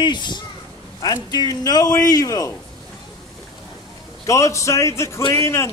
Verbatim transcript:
peace and do no evil. God save the Queen and